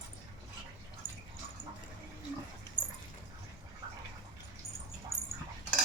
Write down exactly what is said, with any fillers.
(no speech)